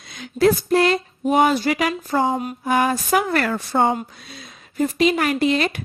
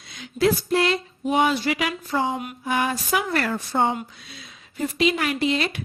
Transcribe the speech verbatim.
This play was written from uh, somewhere from fifteen ninety-eight